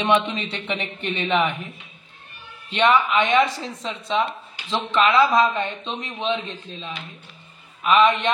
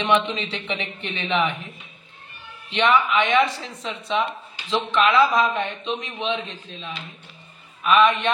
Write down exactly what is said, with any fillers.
माध्यमातून इथे कनेक्ट केलेला आहे। या आय आर सेन्सरचा जो काळा भाग आहे तो मी वर घेतलेला आहे। आ या